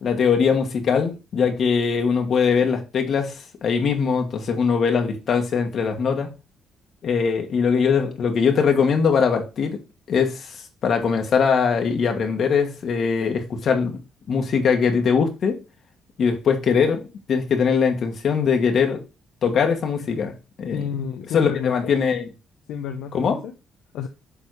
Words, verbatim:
la teoría musical, ya que uno puede ver las teclas ahí mismo, entonces uno ve las distancias entre las notas. Eh, y lo que yo, lo que yo te recomiendo para partir es, para comenzar a, y aprender, es eh, escuchar música que a ti te guste y después querer, tienes que tener la intención de querer tocar esa música. Eh, Sin, eso es sin lo que ver te notas. mantiene... Sin ver notas, ¿Cómo? entonces. O sea,